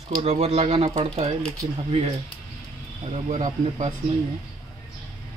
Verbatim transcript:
इसको रबर लगाना पड़ता है, लेकिन अभी है रबर अपने पास नहीं है।